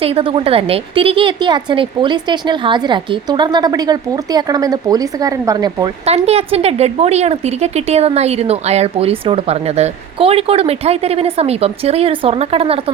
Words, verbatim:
ചെയ്തതുകൊണ്ട് തന്നെ തിരികെ എത്തിയ അച്ഛനെ പോലീസ് സ്റ്റേഷനിൽ ഹാജരാക്കി തുടർ നടപടികൾ പൂർത്തിയാക്കണമെന്ന് പോലീസുകാരൻ പറഞ്ഞപ്പോൾ തന്റെ അച്ഛന്റെ ഡെഡ് ബോഡിയാണ് തിരികെ കിട്ടിയതെന്നായിരുന്നു അയാൾ പോലീസിനോട് പറഞ്ഞത്. കോഴിക്കോട് മിഠായി തെരുവിന് സമീപം ചെറിയൊരു സ്വർണ്ണക്കട നടത്തുന്ന